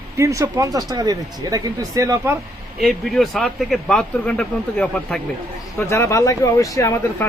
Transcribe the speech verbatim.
তিনশো পঞ্চাশ টাকা দিয়ে দিচ্ছি। এটা কিন্তু সেল অফার, এই ভিডিও সাত থেকে বাহাত্তর ঘন্টা পর্যন্ত এই অফার থাকবে। তো যারা ভালো লাগে অবশ্যই আমাদের